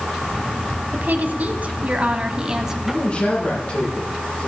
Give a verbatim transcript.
The pig is eat, Your Honor, he answered. You and Shadrach take it.